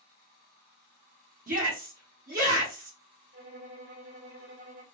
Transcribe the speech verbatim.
Yes! Yes!